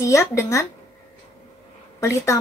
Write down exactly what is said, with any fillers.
siap dengan pelita